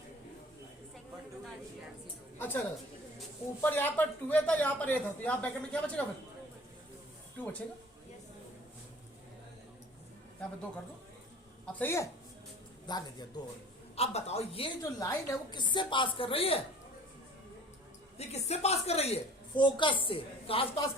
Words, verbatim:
अच्छा ऊपर यहाँ पर टू ए था, यहाँ पर ए था, तो यहाँ ब्रैकेट में क्या बचेगा फिर? टू बचेगा। यहाँ पे दो कर दो। अब सही है, ध्यान दे दिया दो। अब बताओ ये जो लाइन है वो किससे पास कर रही है? ये किससे पास कर रही है? फोकस से। कहां से पास